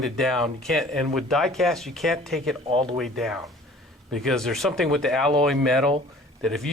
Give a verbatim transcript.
it down. You can't, and with die cast, you can't take it all the way down because there's something with the alloy metal that if you